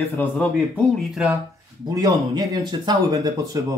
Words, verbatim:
Teraz zrobię pół litra bulionu. Nie wiem, czy cały będę potrzebował.